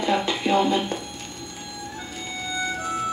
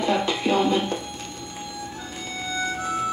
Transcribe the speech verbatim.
Doctor Yeoman.